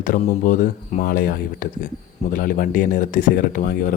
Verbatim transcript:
திரும்பும்போது மாலை ஆகிவிட்டது. முதலாளி வண்டியை நிறுத்தி சிகரெட் வாங்கி வர